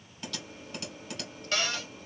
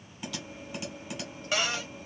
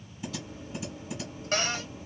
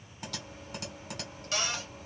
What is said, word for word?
(no speech)